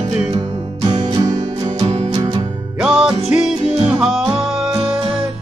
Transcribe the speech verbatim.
do. You're cheating hard.